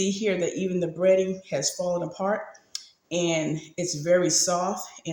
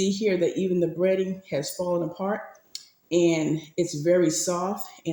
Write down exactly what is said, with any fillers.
see here that even the breading has fallen apart and it's very soft. And